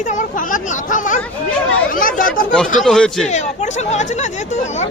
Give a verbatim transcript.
আমার মাথা আমার কষ্ট তো হয়েছে, অপারেশন হয়েছে না যেহেতু আমার